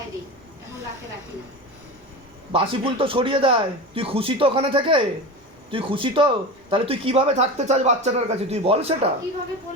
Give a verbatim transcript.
বাসি ফুল তো সরিয়ে দেয়। তুই খুশি তো ওখানে থেকে? তুই খুশি তো? তাহলে তুই কিভাবে থাকতে চাস বাচ্চাটার কাছে তুই বল সেটা।